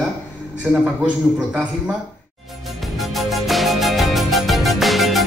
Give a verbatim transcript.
σε ένα παγκόσμιο πρωτάθλημα.